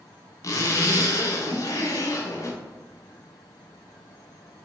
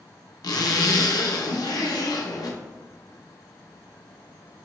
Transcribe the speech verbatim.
(no speech)